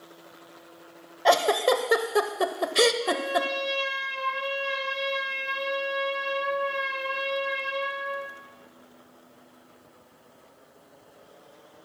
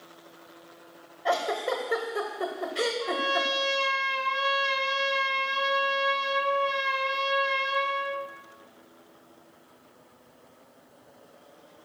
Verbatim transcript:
(no speech)